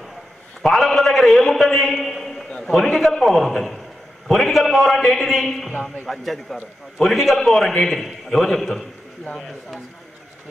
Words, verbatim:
పాలకుల దగ్గర ఏముంటుంది? పొలిటికల్ పవర్ ఉంటుంది. పొలిటికల్ పవర్ అంటే ఏంటిది? పొలిటికల్ పవర్ అంటే ఏంటిది? ఎవరు చెప్తారు?